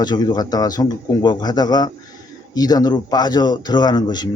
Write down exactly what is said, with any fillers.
저기도 갔다가 성격 공부하고 하다가 이단으로 빠져 들어가는 것입니다.